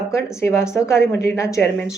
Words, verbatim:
સેવા સહકારી મંડળીના ચેરમેન